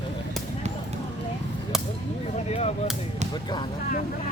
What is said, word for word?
รถกลาง